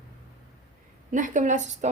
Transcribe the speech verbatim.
نحكم لا